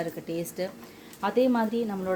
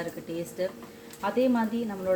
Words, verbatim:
இருக்குது டேஸ்ட்டு. அதே மாதிரி நம்மளோட